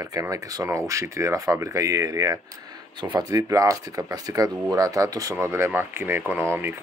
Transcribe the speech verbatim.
perché non è che sono usciti dalla fabbrica ieri, eh. Sono fatti di plastica, plastica dura, tra l'altro sono delle macchine economiche,